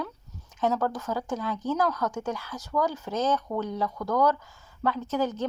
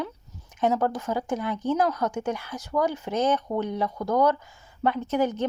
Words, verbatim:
هنا برضو فردت العجينه وحطيت الحشوه الفراخ والخضار. بعد كده الجبنه